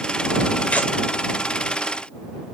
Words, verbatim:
(no speech)